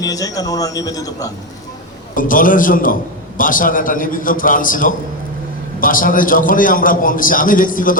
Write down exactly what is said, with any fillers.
নিয়ে যায়, কারণ ওনার নিবেদিত প্রাণ। দলের জন্য বাশার একটা নিবেদিত প্রাণ ছিল। বাশারে যখনই আমরা ফোন দিচ্ছি, আমি ব্যক্তিগত